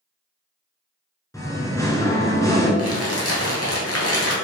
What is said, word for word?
(no speech)